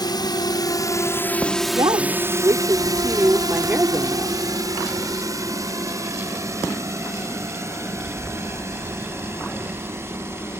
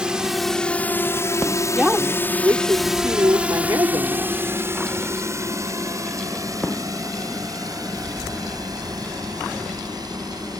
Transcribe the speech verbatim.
Yeah, Rich is cheating with my hair going on.